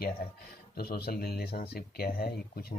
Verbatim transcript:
क्या है। तो सोशल रिलेशनशिप क्या है, ये कुछ